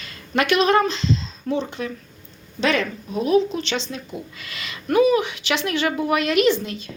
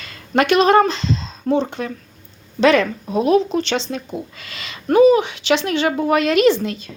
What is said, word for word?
На кілограм моркви беремо головку часнику. Ну, часник вже буває різний.